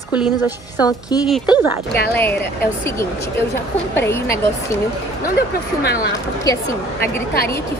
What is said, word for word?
masculinos, acho que são aqui, tem vários. Galera, é o seguinte, eu já comprei o negocinho, não deu pra filmar lá, porque assim, a gritaria que